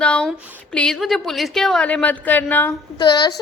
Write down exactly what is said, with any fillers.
हूँ, प्लीज़ मुझे पुलिस के हवाले मत करना। दरअसल